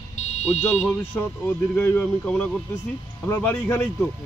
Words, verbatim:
উজ্জ্বল ভবিষ্যৎ ও দীর্ঘায়ু আমি কামনা করতেছি। আপনার বাড়ি এখানেই তো?